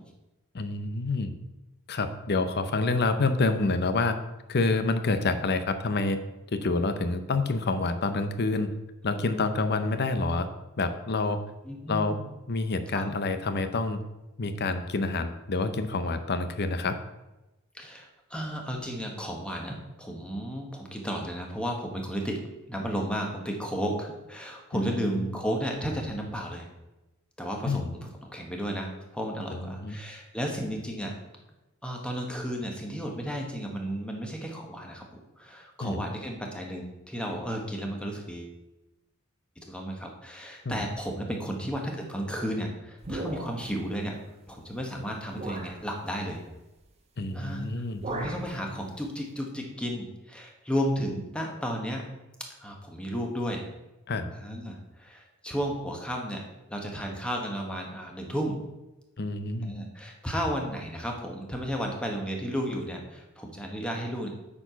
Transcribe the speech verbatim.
อืม ครับ เดี๋ยวขอฟังเรื่องราวเพิ่มเติมหน่อยเนาะว่า คือมันเกิดจากอะไรครับ? ทำไมจู่ ๆ เราถึงต้องกินของหวานตอนกลางคืน เรากินตอนกลางวันไม่ได้เหรอ? แบบเรา เราอืม มีเหตุกคารณ์รับ อะไร ทำไมต้องมีการกินอาหาร หรือว่ากินของหวานตอนกลางคืนน่ะครับ? อา เอาจริงอะ ของหวานอะ ผม ผมกินตลอดเลยนะ เพราะว่าผมเป็นคนที่ติดน้ำอัดลมมาก ผมติดโค้ก ผอืมจะดื่มโค้ม กเนี่ยแทบจะแทนน้ำเปล่าเลย แต่ว่าผสม อืม ผสมน้ำแข็งไปด้วยนะ เพราะมันอร่อยกว่า อืม แล้วสิ่งจริง ๆ อะ อ่า ตอนกลางคืนเนี่ย สิ่งที่อดไม่ได้จริง ๆ อะ มัน มันไม่ใช่แค่ของหวานอะครับผม อืม ของหวานนี่ก็เป็นปัจจัยหนึ่งที่เรา เออ กินแล้วมันก็รู้สึก ดี ถูกต้องไหมครับ แต่อืม ผมเนี่ยเป็นคนที่ว่า ถ้าเกิดตอนกลางคืนเนี่ย ถ้าเรามีความหิวเลยเนี่ย ผมจะไม่สามารถทำให้ตัวเองเนี่ยหลับได้เลย อือา ผมก็ต้องไปม หาของจุกจิก ๆ กิน รวมถึง ณ ตอนเนี้ย อ่า ผมมีลูกด้วย อา อา ช่วงหัวค่ำเนี่ยเราจะทานข้าวกันประมาณ อ่า หนึ่ง ทุ่ม อือม า ถ้าวันไหนนะครับผม ถ้าไม่ใช่วันที่ไปโรงเรียนที่ลูกอยู่เนี่ย ผมจะอนุญาตให้ลูก